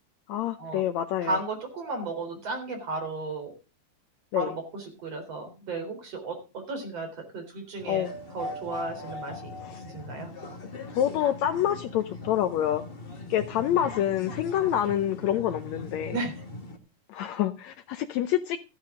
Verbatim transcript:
아 어 네 단 맞아요. 거 쪼끔만 먹어도 짠 게 바로 바로 네. 먹고 싶고 이래서 네 혹시 어 어떠신가요? 다 그 둘 중에 어. 더 좋아하시는 맛이 있으신가요? 저도 짠맛이 더 좋더라고요. 이게 단맛은 생각나는 그런 건 없는데 네. 사실 김치찌